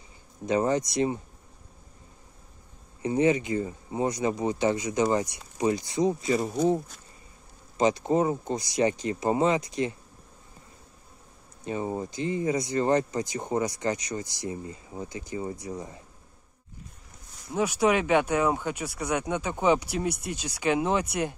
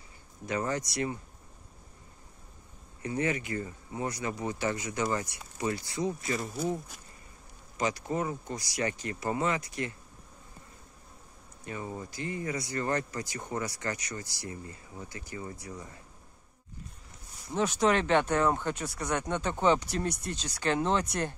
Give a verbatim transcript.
давать им энергию. Можно будет также давать пыльцу, пергу, подкормку, всякие помадки. Вот, и развивать, потиху раскачивать семьи. Вот такие вот дела. Ну что, ребята, я вам хочу сказать, на такой оптимистической ноте